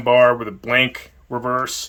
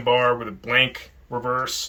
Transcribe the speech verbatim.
bar with a blank reverse.